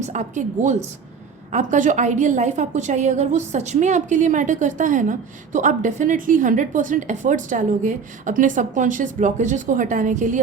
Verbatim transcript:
आपके गोल्स, आपका जो आइडियल लाइफ आपको चाहिए, अगर वो सच में आपके लिए मैटर करता है ना, तो आप डेफिनेटली हंड्रेड परसेंट एफर्ट्स डालोगे अपने सबकॉन्शियस ब्लॉकेजेस को हटाने के लिए,